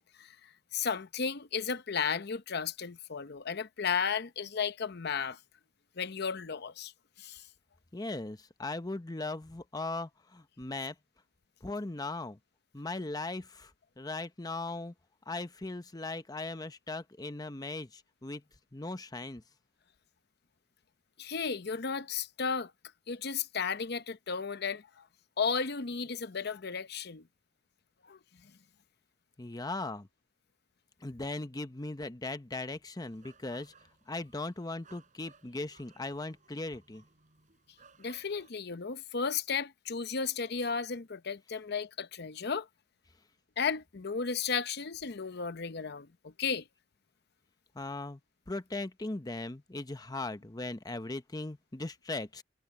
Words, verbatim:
Something is a plan you trust and follow, and a plan is like a map when you're lost. Yes, I would love a map for now. My life right now, I feels like I am stuck in a maze with no signs. Hey, you're not stuck. You're just standing at a turn, and all you need is a bit of direction. Yeah, then give me the, that direction because I don't want to keep guessing. I want clarity. Definitely, you know. First step, choose your study hours and protect them like a treasure. And no distractions and no wandering around. Okay. Uh, Protecting them is hard when everything distracts.